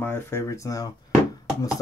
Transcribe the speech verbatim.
My favorites now. I'm gonna start